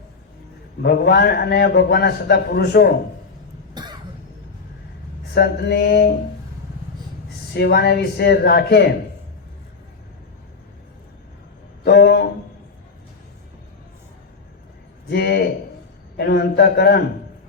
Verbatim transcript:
ભગવાન અને ભગવાનના સદા પુરુષો સંતની સેવાને વિશે રાખે તો જે એનું અંતઃકરણ